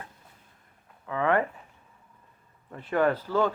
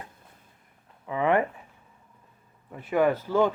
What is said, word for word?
Alright, I'm sure it's look